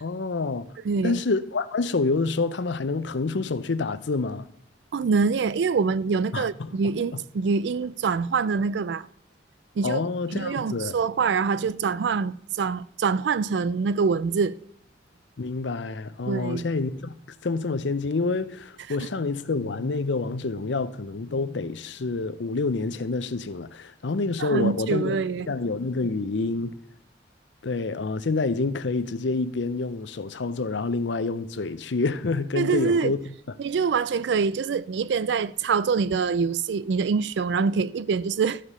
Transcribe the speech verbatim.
哦，但对，是玩玩手游的时候，他们还能腾出手去打字吗？哦，能耶，因为我们有那个语音语音转换的那个吧，你就哦，这你就用样子，说话，然后它就转换转转换成那个文字。明白。哦，对，现在已经这么这么这么先进，因为我上一次玩那个王者荣耀，可能都得是五六年前的事情了。然后那个时候我很久我都没有了耶。印象有那个语音，对，呃，现在已经可以直接一边用手操作，然后另外用嘴去对跟队友沟对对，通了。你就完全可以，就是你一边在操作你的游戏、你的英雄，然后你可以一边就是